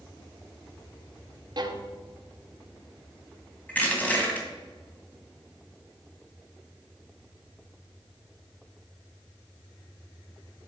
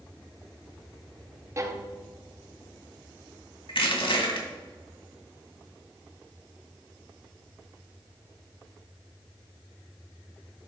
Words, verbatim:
(no speech)